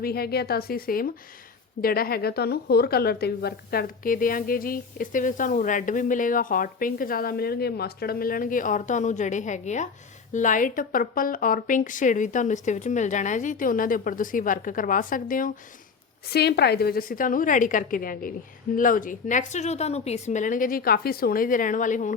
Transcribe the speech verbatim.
भी है तो असी सेम ਜਿਹੜਾ ਹੈਗਾ ਤੁਹਾਨੂੰ ਹੋਰ ਕਲਰ ਤੇ ਵੀ ਵਰਕ ਕਰਕੇ ਦੇਾਂਗੇ ਜੀ। ਇਸ ਦੇ ਵਿੱਚ ਤੁਹਾਨੂੰ ਰੈੱਡ ਵੀ ਮਿਲੇਗਾ, ਹੌਟ ਪਿੰਕ ਜ਼ਿਆਦਾ ਮਿਲਣਗੇ, ਮਸਟਰਡ ਮਿਲਣਗੇ ਔਰ ਤੁਹਾਨੂੰ ਜਿਹੜੇ ਹੈਗੇ ਆ ਲਾਈਟ ਪਰਪਲ ਔਰ ਪਿੰਕ ਸ਼ੇਡ ਵੀ ਤੁਹਾਨੂੰ ਇਸ ਦੇ ਵਿੱਚ ਮਿਲ ਜਾਣਾ ਹੈ ਜੀ ਤੇ ਉਹਨਾਂ ਦੇ ਉੱਪਰ ਤੁਸੀਂ ਵਰਕ ਕਰਵਾ ਸਕਦੇ ਹੋ। ਸੇਮ ਪ੍ਰਾਈਸ ਦੇ ਵਿੱਚ ਅਸੀਂ ਤੁਹਾਨੂੰ ਰੈਡੀ ਕਰਕੇ ਦੇਾਂਗੇ ਜੀ। ਲਓ ਜੀ ਨੈਕਸਟ ਜੋ ਤੁਹਾਨੂੰ ਪੀਸ ਮਿਲਣਗੇ ਜੀ ਕਾਫੀ ਸੋਹਣੇ ਜਿਹੇ ਰਹਿਣ ਵਾਲੇ ਹੋਣ